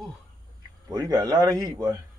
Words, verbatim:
Boy, you got a lot of heat, boy.